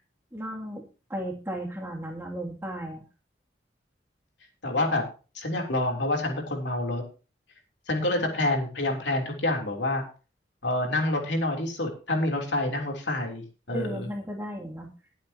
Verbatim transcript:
นั่งไปไกลขนาดนั้นนะลงใต้อะแต่ว่าแบบฉันอยากลองเพราะว่าฉันเป็นคนเมารถฉันก็เลยจะแพลนพยายามแพลนทุกอย่างแบบว่าเออนั่งรถให้น้อยที่สุดถ้ามีรถไฟนั่งรถไฟเออเออมันก็ได้อยู่เนาะ